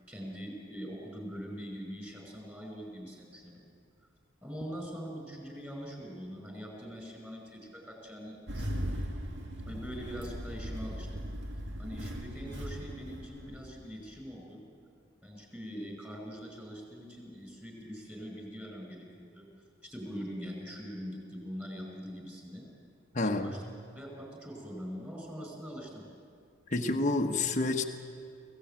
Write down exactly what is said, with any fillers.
kendi e, okuduğum bölümle ilgili bir iş yapsam daha iyi olur gibisini düşünüyorum. Ama ondan sonra bu düşüncemin yanlış olduğunu, hani yaptığım her şeyin bana bir tecrübe katacağını düşündüm. Ve böyle birazcık daha işime alıştım. Hani işimdeki en zor şey benim için birazcık iletişim oldu. Ben çünkü e, kargocuda çalıştığım için e, sürekli üstlerime bilgi vermem gerekiyordu. İşte bu ürün geldi, şu ürün gitti, bunlar yapıldı gibisini. İlk başta yapmakta çok zorlandım ama sonrasında alıştım. Peki bu süreç